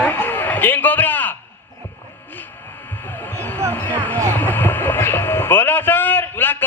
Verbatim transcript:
king cobra बोला sir तुला